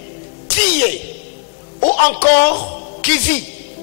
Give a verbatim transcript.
qui est ou encore qui vit.